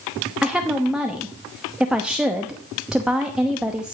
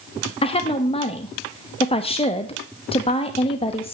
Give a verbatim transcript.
I have no money, if I should, to buy anybody's